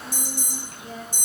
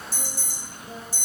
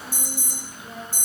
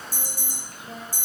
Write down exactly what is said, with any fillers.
(no speech)